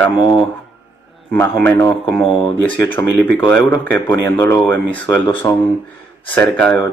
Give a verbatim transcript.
Estamos más o menos como dieciocho mil y pico de euros, que poniéndolo en mi sueldo son cerca de